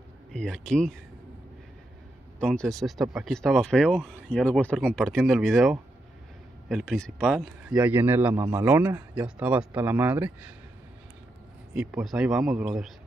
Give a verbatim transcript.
Y aquí, entonces esta, aquí estaba feo. Ya les voy a estar compartiendo el video, el principal. Ya llené la mamalona, ya estaba hasta la madre. Y pues ahí vamos, brothers.